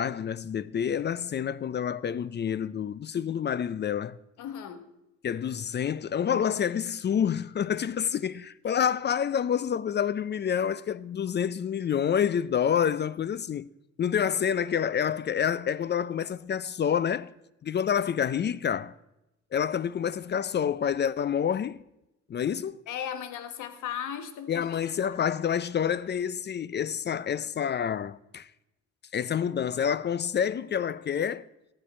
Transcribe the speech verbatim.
no S B T é da cena quando ela pega o dinheiro do, do segundo marido dela, Aham. que é duzentos, é um valor assim absurdo. Tipo assim, fala, rapaz, a moça só precisava de um milhão, acho que é duzentos milhões de dólares, uma coisa assim. Não tem uma cena que ela, ela fica, é, é quando ela começa a ficar só, né? Porque quando ela fica rica, ela também começa a ficar só. O pai dela morre, não é isso? É, a mãe dela se afasta, E a mãe se também. afasta. Então a história tem esse, essa, essa, essa mudança. Ela consegue o que ela quer,